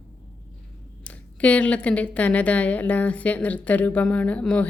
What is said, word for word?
കേരളത്തിൻ്റെ തനതായ ലാസ്യ നൃത്തരൂപമാണ് മോഹിനിയാട്ടം.